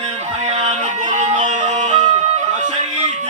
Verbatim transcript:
Hayal